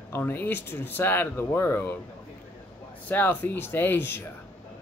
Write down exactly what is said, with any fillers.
on the eastern side of the world, Southeast Asia.